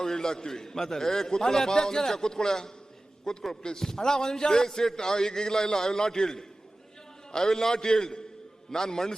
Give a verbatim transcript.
ಹೇಳ್ದಾಗ್ತೀವಿ. ಕೂತ್ಕೊಳ್ಳ ಕೂತ್ಕೊಳ್ಳ please. ಈಗ ಇಲ್ಲ ಇಲ್ಲ I will not yield I will not yield ನಾನು ಮಣ್ಣು